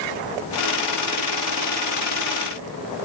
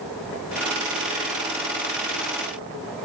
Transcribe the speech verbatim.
(no speech)